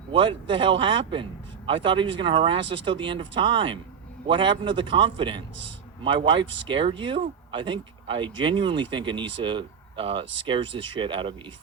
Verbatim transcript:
What the hell happened? I thought he was going to harass us till the end of time. What happened to the confidence? My wife scared you? I think, I genuinely think Anissa uh, scares this shit out of Ethan.